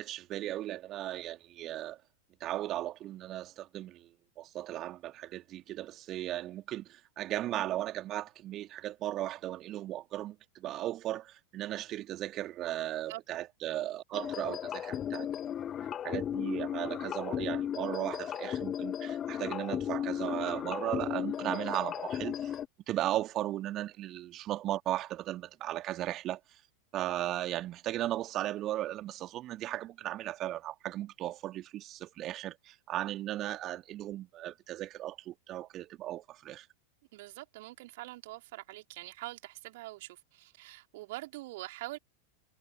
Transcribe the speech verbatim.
جاتش في بالي أوي، لإن أنا يعني متعوّد على طول إن أنا أستخدم المواصلات العامة، الحاجات دي كده، بس يعني ممكن أجمّع لو أنا جمّعت كمية حاجات مرّة واحدة وأنقلهم وأأجّرهم، ممكن تبقى أوفر من إن أنا أشتري تذاكر بالضبط. بتاعة قطر أو تذاكر بتاعة الحاجات دي على كذا م يعني مرّة واحدة في الآخر ممكن أحتاج إن أنا أدفع كذا مرّة، لأ، أنا ممكن أعملها على مراحل وتبقى أوفر، وإن أنا أنقل الشنط مرّة واحدة بدل ما تبقى على كذا رحلة. فيعني محتاج إن أنا أبُص عليها بالورقة والقلم، بس أظن دي حاجة ممكن أعملها فعلًا، أو حاجة ممكن توفّر لي فلوس في الآخر، عن إن أنا أنقلهم بتذاكر قطر وبتاع وكده، تبقى أوفر في الآخر. بالضبط، ممكن فعلًا توفّر عليك، يعني حاول تحسبها وشوف. وبرضه حاول